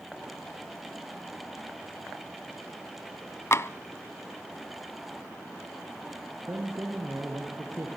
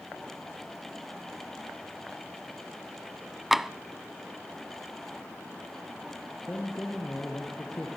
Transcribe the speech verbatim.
Ten, ten, no,